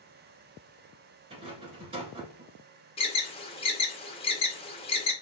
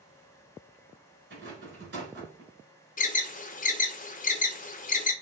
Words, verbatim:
(no speech)